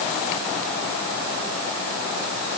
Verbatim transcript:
(no speech)